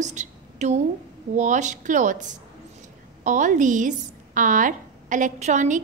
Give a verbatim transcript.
used to wash clothes. All these are electronic